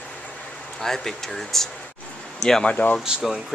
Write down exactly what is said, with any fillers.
Hi, big turds. Yeah, my dog's going crazy.